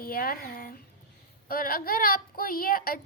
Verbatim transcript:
तैयार है। और अगर आपको ये